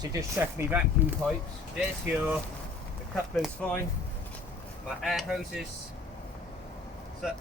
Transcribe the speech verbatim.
So just check my vacuum pipes. There's your, the coupling's fine. My air hoses. So